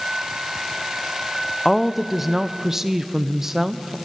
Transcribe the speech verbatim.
All that does not proceed from himself